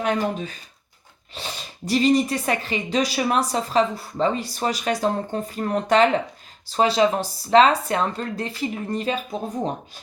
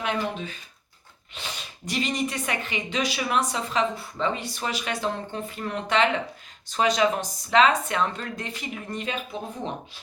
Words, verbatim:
Vraiment deux. Divinité sacrée, deux chemins s'offrent à vous. Bah oui, soit je reste dans mon conflit mental, soit j'avance. Là, c'est un peu le défi de l'univers pour vous. Hein.